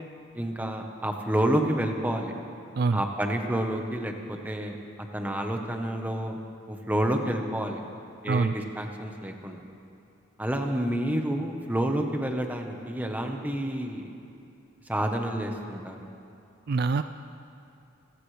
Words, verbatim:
ఇంకా ఆ ఫ్లోలోకి వెళ్ళిపోవాలి. ఆ అవును. పని ఫ్లోలోకి లేకపోతే అతని ఆలోచనలో ఫ్లోలోకెళ్ళిపోవాలి. ఏ అవును. డిస్ట్రాక్షన్స్ లేకుండా. అలా మీరు ఫ్లోలోకి వెళ్ళడానికి ఎలాంటి సాధనలు జేస్తుంటారు? నాకు